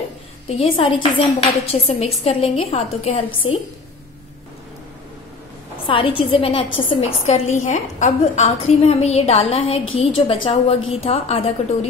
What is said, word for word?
तो ये सारी चीजें हम बहुत अच्छे से मिक्स कर लेंगे हाथों के हेल्प से। सारी चीजें मैंने अच्छे से मिक्स कर ली है। अब आखिरी में हमें ये डालना है घी, जो बचा हुआ घी था आधा कटोरी,